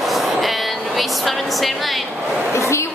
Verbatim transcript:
and we swim in the same lane. If you